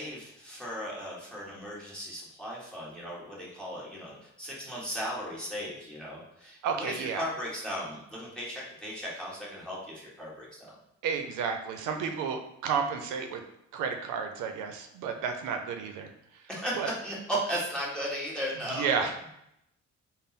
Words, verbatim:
saved for, uh, for an emergency supply fund, you know, what they call it, you know, six months salary saved, you know? What Okay, if your yeah. car breaks down? Living paycheck to paycheck, how's that gonna help you if your car breaks down? Exactly. Some people compensate with credit cards, I guess, but that's not good either. But No, that's not good either, no. yeah,